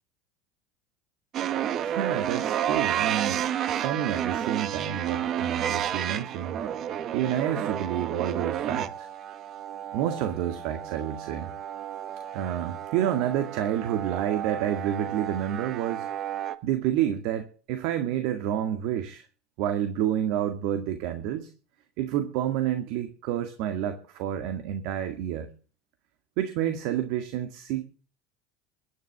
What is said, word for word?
Yeah, that's true. And funny at the same time, what, uh, what you mentioned, even I used to believe all those facts. Most of those facts, I would say. Uh, you know, another childhood lie that I vividly remember was they believed that if I made a wrong wish while blowing out birthday candles, it would permanently curse my luck for an entire year, which made celebrations se-